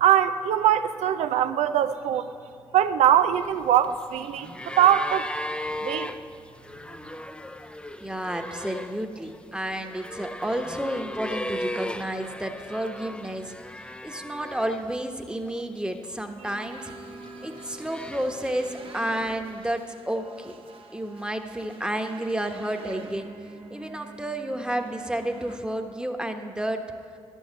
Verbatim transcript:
And you might still remember the stone, but now you can walk freely without the weight. Yeah, absolutely. And it's uh, also important to recognize that forgiveness is not always immediate. Sometimes it's slow process and that's okay. You might feel angry or hurt again even after you have decided to forgive and that